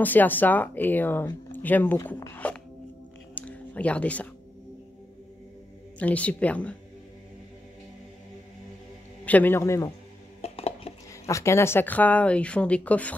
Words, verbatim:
pensé à ça et euh, j'aime beaucoup. Regardez ça. Elle est superbe. J'aime énormément. Arcana Sacra, ils font des coffres